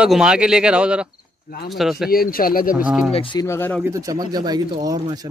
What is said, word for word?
घुमा के लेकर आओ जरा उस तरफ से। ये इंशाल्लाह जब स्किन वैक्सीन वगैरह होगी तो चमक जब आएगी तो और माशाल्लाह